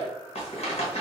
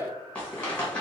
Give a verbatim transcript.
(no speech)